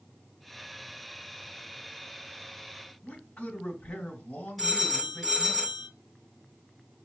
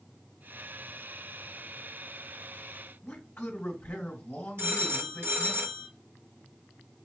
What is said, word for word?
What good are a pair of long ears if they can't